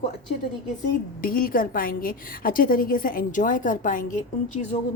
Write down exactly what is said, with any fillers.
को अच्छे तरीके से डील कर पाएंगे, अच्छे तरीके से एंजॉय कर पाएंगे, उन चीज़ों